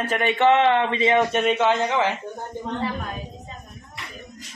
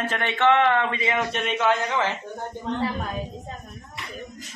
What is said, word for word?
Trên đây có video trên đây coi nha các bạn.